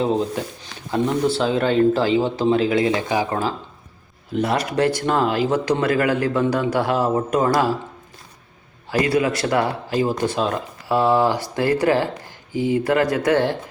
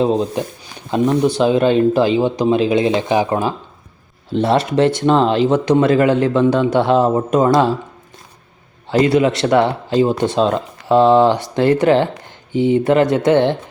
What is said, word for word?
ಹೋಗುತ್ತೆ. ಹನ್ನೊಂದು ಸಾವಿರ ಇಂಟು ಐವತ್ತು ಮರಿಗಳಿಗೆ ಲೆಕ್ಕ ಹಾಕೋಣ. ಲಾಸ್ಟ್ ಬ್ಯಾಚ್ನ ಐವತ್ತು ಮರಿಗಳಲ್ಲಿ ಬಂದಂತಹ ಒಟ್ಟು ಹಣ ಐದು ಲಕ್ಷದ ಐವತ್ತು ಸಾವಿರ. ಸ್ನೇಹಿತರೆ, ಈ ಇದರ ಜೊತೆ